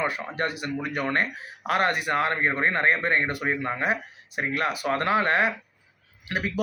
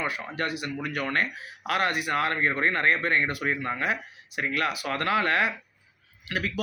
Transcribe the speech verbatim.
வருஷம் அஞ்சாவது சீசன் முடிஞ்சோடனே ஆறாவது சீசன் ஆரம்பிக்கிற குறையும் நிறைய பேர் என்கிட்ட சொல்லியிருந்தாங்க. சரிங்களா? ஸோ அதனால் இந்த பிக்